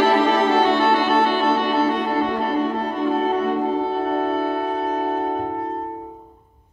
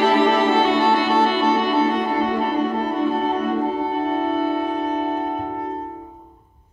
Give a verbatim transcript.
(no speech)